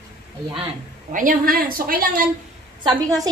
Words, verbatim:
Ayan. Okay nyo ha? So, kailangan, sabi ko kasi,